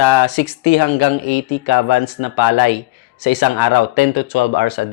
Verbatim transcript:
uh, sixty hanggang eighty kavans na palay sa isang araw, ten to twelve hours a day.